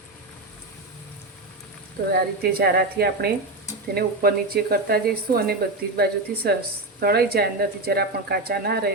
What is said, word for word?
તો આ રીતે જારાથી આપણે તેને ઉપર નીચે કરતા જઈશું અને બધી જ બાજુથી સરસ તળાઈ જાય, અંદરથી જરા પણ કાચા ના રહે